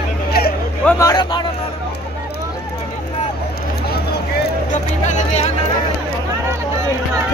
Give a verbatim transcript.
मारो मारो मारो